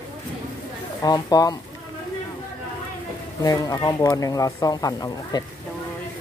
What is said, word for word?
หอมป้อมหนึ่งเอาหอมบัวหนึ่งเราสองพันเอาเผ็ด